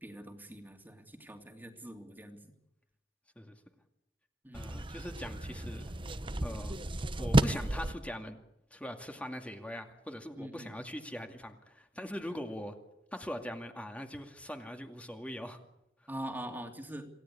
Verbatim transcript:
别的东西嘛，是啊，去挑战一下自我这样子。是是是，呃，就是讲其实，呃，我不想踏出家门，除了吃饭那些以外啊，或者是我不想要去其他地方。嗯、但是如果我踏出了家门啊，那就算了，那就无所谓哦。啊啊啊，就是